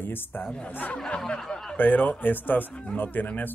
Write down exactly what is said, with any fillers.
ahí estabas, ¿no? Pero estas no tienen eso.